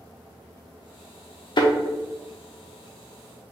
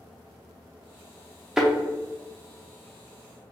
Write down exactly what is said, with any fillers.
(no speech)